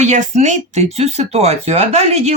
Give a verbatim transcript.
пояснити цю ситуацію. А далі діло